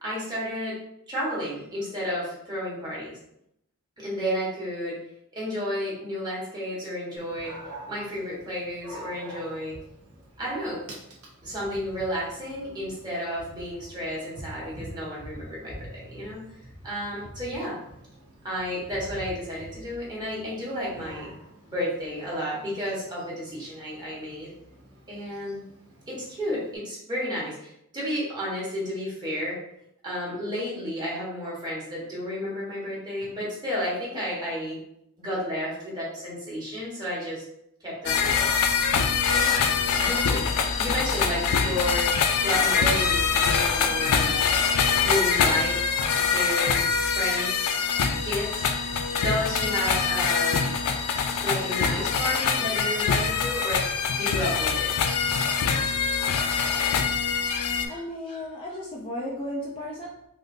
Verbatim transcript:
I started traveling instead of throwing parties. And then I could enjoy new landscapes or enjoy my favorite place or enjoy, I don't know, something relaxing instead of being stressed and sad because no one remembered my birthday, you know? Um, so yeah, I that's what I decided to do. And I, I do like my birthday a lot because of the decision I, I made. And it's cute. It's very nice. To be honest and to be fair, um, lately I have more friends that do remember my birthday, but still I think I, I got left with that sensation, so I just kept on. And you, you mentioned like your birthdays and your like with friends, kids. Does she have um, like a nice party that you like to do, or do you avoid I mean, I just avoided going to parties.